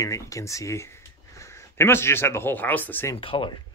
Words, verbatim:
that you can see. They must have just had the whole house the same color.